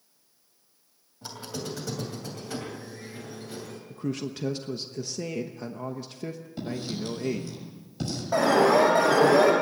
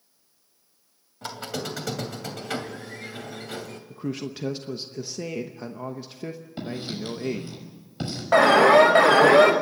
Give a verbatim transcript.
The crucial test was essayed on August fifth, nineteen oh eight.